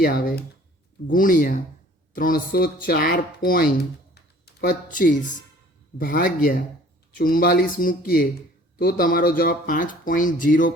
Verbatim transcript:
આવે ગુણ્યા ત્રણસો ચાર પોઈન્ટ પચીસ ભાગ્યા ચુમ્બાલીસ મૂકીએ તો તમારો જવાબ પાંચ પોઈન્ટ ઝીરો